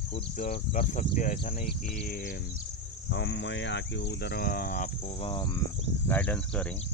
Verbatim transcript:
खुद कर सकते हैं, ऐसा नहीं कि हम यहाँ आके उधर आपको गाइडेंस करें।